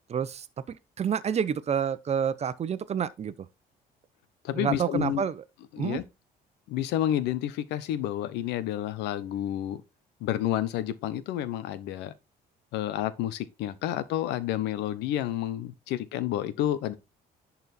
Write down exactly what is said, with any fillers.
Terus tapi kena aja gitu ke ke ke akunya tuh kena gitu. Tapi Nggak bisa tahu meng kenapa iya, mhm? bisa mengidentifikasi bahwa ini adalah lagu bernuansa Jepang itu memang ada, eee, alat musiknya kah? Atau ada melodi yang mencirikan bahwa itu ad